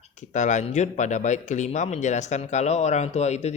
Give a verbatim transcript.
Kita lanjut pada bait kelima menjelaskan kalau orang tua itu